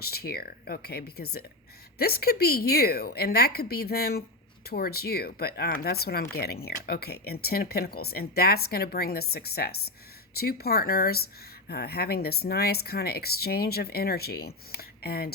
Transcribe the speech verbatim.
here, okay, because it, this could be you and that could be them towards you, but um, that's what I'm getting here. Okay, and Ten of Pentacles, and that's going to bring the success. Two partners uh, having this nice kind of exchange of energy, and